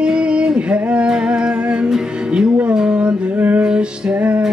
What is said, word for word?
hand, you understand.